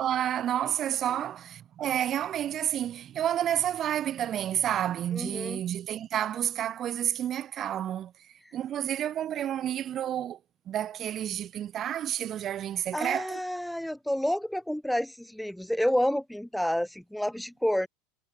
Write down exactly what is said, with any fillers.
Falar, nossa, é só é, realmente assim, eu ando nessa vibe também, sabe? De, Uhum. de tentar buscar coisas que me acalmam. Inclusive, eu comprei um livro daqueles de pintar, estilo Jardim Secreto. Ah, eu tô louca pra comprar esses livros. Eu amo pintar, assim, com lápis de cor.